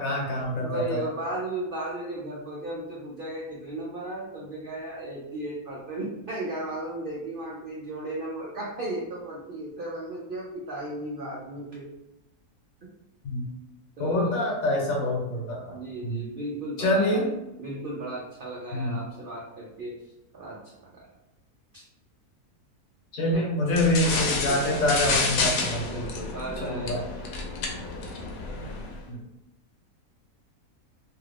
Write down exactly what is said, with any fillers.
काम काम करता वही था। और बाद में बाद में जब घर पहुंचे हमसे पूछा गया कितने नंबर आए, तो हमने कहा यार एट्टी एट परसेंट। घर वालों ने देखी मार्कशीट, जोड़े नंबर, कहा ये तो पक्की है सेवन में, जो पिटाई हुई बाद में फिर। तो होता था ऐसा, बहुत होता था। जी जी बिल्कुल, बढ़िया। चलिए। बिल्कुल, बड़ा अच्छा लगा यार हम्म, आपसे बात करके, बड़ा अच्छा लगा। चलिए मुझे भी जाने का है। अच्छा। चलिए।